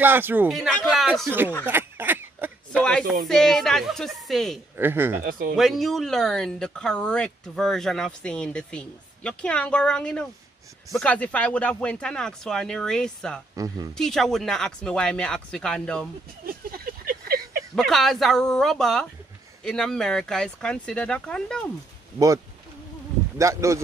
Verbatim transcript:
classroom. In a classroom. So I say that to say, when you learn the correct version of saying the things, you can't go wrong, you know. Because if I would have went and asked for an eraser, mm-hmm. teacher wouldn't have asked me why me ask for condom. Because a rubber in America is considered a condom. But that doesn't